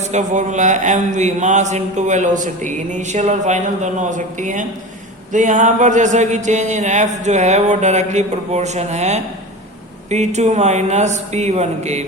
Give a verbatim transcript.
इसका फॉर्मूला है M we, mass into velocity, initial और फाइनल दोनों हो सकती हैं। तो यहाँ पर जैसा कि चेंज इन एफ जो है वो डायरेक्टली प्रोपोर्शन है P to minus P one के।